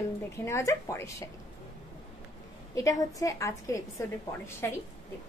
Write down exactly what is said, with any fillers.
দেখে নেওয়া যাক পরের শাড়ি। এটা হচ্ছে আজকের এপিসোডের পরের শাড়ি।